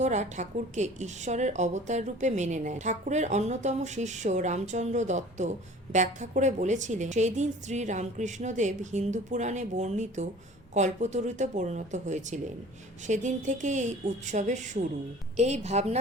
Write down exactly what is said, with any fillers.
ভক্তরা ঠাকুরকে ঈশ্বরের অবতার রূপে মেনে নেয়। ঠাকুরের অন্যতম শিষ্য রামচন্দ্র দত্ত ব্যাখ্যা করে বলেছিলেন, সেই দিন শ্রী রামকৃষ্ণদেব হিন্দু পুরাণে বর্ণিত কল্পতরুতে পরিণত হয়েছিলেন। সেদিন থেকে এই উৎসবের শুরু। এই ভাবনা